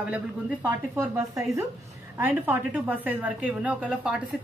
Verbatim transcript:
Available గా ఉంది. Forty four bus size and forty two bus size వరకే ఉన్నాయి. ఒకవేళ ఫార్టీ సిక్స్